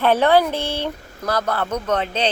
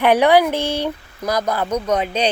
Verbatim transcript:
hello అండి, మా బాబు birthday